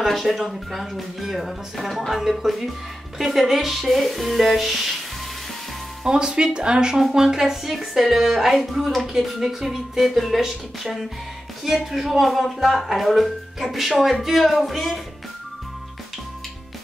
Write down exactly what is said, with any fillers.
rachète, j'en ai plein, je vous le dis, euh, c'est vraiment un de mes produits préférés chez Lush. Ensuite, un shampoing classique, c'est le Ice Blue, donc qui est une exclusivité de Lush Kitchen, qui est toujours en vente là. Alors le capuchon est dur à ouvrir.